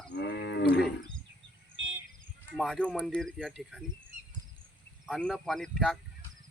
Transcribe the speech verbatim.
महादेव मंदिर या ठिकाणी अन्न पाणी त्याग